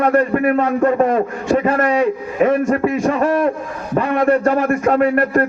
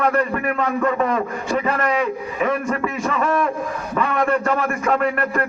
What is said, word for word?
বাংলাদেশ বিনির্মাণ করব, সেখানে এনসিপি সহ বাংলাদেশ জামাত ইসলামীর নেতৃত্বে